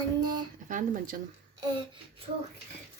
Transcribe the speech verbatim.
Anne. Efendim hadi canım. Ee, çok